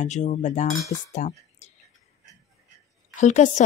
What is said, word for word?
काजू बादाम पिस्ता, हल्का सा